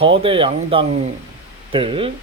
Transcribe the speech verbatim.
거대 양당들